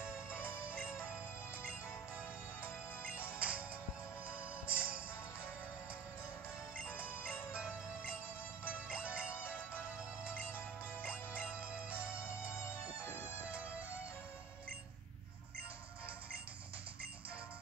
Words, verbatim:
(no speech)